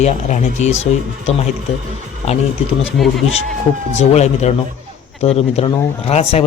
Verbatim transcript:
या राहण्याची सोय उत्तम आहे तिथं आणि तिथूनच मुरुड बीच खूप जवळ आहे मित्रांनो. तर मित्रांनो राजसाहेब